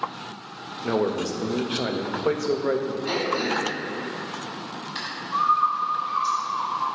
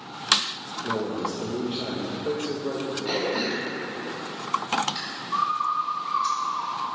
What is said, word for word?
Nowhere was the moonshine quite so bright.